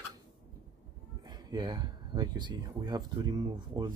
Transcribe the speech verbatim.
yeah, like you see, we have to remove all